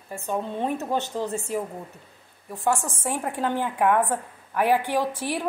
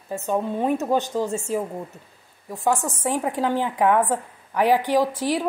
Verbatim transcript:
Pessoal, muito gostoso esse iogurte. Eu faço sempre aqui na minha casa. Aí aqui eu tiro